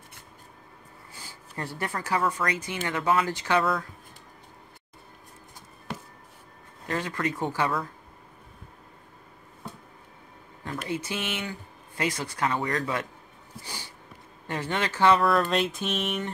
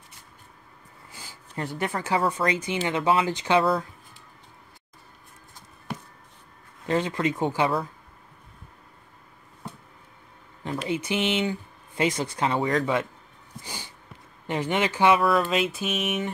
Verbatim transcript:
Here's a different cover for eighteen, another bondage cover. There's a pretty cool cover. Number eighteen. Face looks kind of weird, but there's another cover of eighteen.